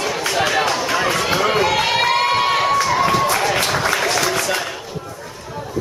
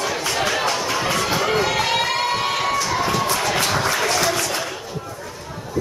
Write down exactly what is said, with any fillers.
Inside out. Nice move.